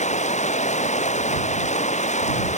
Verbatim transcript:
(no speech)